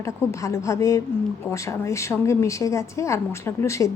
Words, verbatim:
এটা খুব ভালোভাবে কষা এর সঙ্গে মিশে গেছে আর মশলাগুলো সেদ্ধ